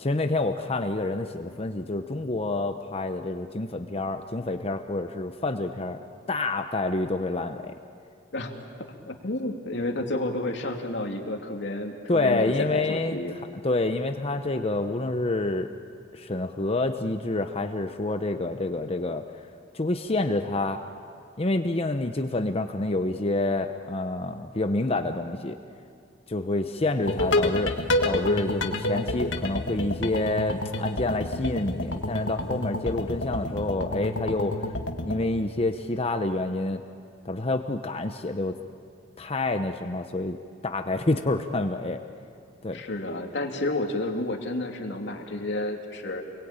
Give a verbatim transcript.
其实那天我看了一个人的写的分析，就是中国拍的这种警匪片儿、警匪片儿或者是犯罪片儿，大概率都会烂尾。因为它最后都会上升到一个特别对，因为它对，因为它这个无论是审核机制，还是说这个这个这个，就会限制它，因为毕竟你警匪里边可能有一些呃比较敏感的东西。就会限制它，导致导致就是前期可能会一些案件来吸引你，但是到后面揭露真相的时候，哎，他又因为一些其他的原因，导致他又不敢写的又太那什么，所以大概率都是烂尾。对，是的。但其实我觉得，如果真的是能把这些就是